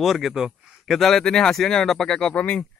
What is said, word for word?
gitu. Kita lihat ini hasilnya udah pakai kompromi.